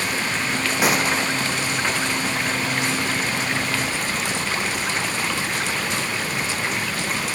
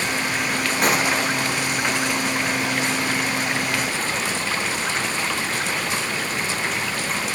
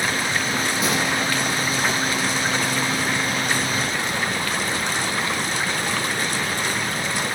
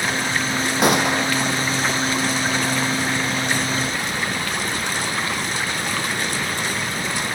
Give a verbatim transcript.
(no speech)